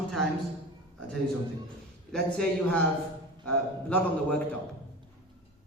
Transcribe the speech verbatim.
Sometimes, I'll tell you something. Let's say you have uh, blood on the worktop.